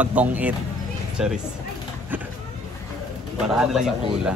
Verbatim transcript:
Mag-tong it. Charis. Para ano lang yung kulang.